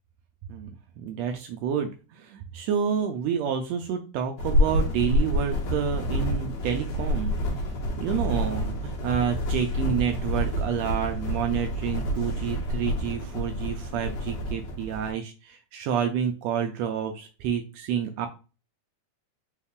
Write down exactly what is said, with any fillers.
Hmm, that's good. So we also should talk about daily work uh, in telecom. You know, uh, checking network alarm, monitoring two G, three G, four G, five G K P Is, solving call drops, fixing